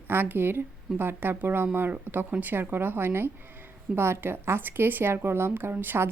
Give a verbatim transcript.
আগের, বাট তারপর আমার তখন শেয়ার করা হয় নাই, বাট আজকে শেয়ার করলাম কারণ সাজ